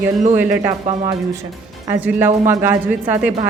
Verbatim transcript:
Yellow alert આપવામાં આવ્યું છે. આ જિલ્લાઓમાં ગાજવીજ સાથે ભારે